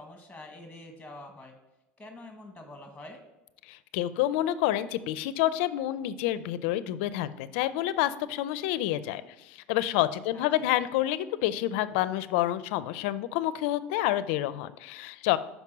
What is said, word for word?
সমস্যা এড়িয়ে যাওয়া হয়। কেন এমনটা বলা হয়? কেউ কেউ মনে করেন যে বেশি চর্চায় মন নিজের ভেতরে ডুবে থাকতে চায় বলে বাস্তব সমস্যা এড়িয়ে যায়। তবে সচেতনভাবে আচ্ছা। ধ্যান করলে কিন্তু বেশিরভাগ মানুষ বরং সমস্যার মুখোমুখি হতে আরো দৃঢ় হন।